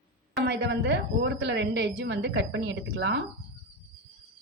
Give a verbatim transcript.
நம்ம இதை வந்து ஓரத்தில் ரெண்டு எட்ஜும் வந்து கட் பண்ணி எடுத்துக்கலாம்.